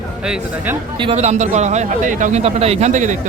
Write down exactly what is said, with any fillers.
এই যে দেখেন কীভাবে দাম দর করা হয় হাটে, এটাও কিন্তু আপনারা এখান থেকে দেখতে